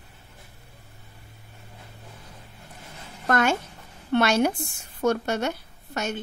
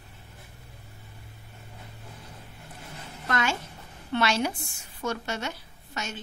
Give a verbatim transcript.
pi minus four pi by five